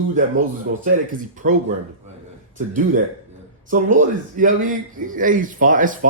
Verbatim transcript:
knew that Moses was going to say that because he programmed him right, right. to do that. Yeah. So the Lord is, you know what I mean? He's fine. It's fine.